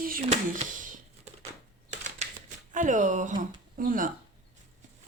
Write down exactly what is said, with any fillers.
dix juillet. Alors, on a